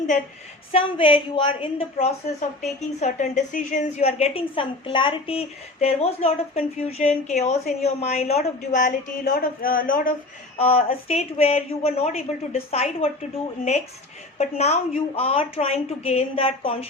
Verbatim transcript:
that somewhere you are in the process of taking certain decisions, you are getting some clarity. There was a lot of confusion, chaos in your mind, lot of duality, lot of uh, lot of uh, a state where you were not able to decide what to do next, but now you are trying to gain that consciousness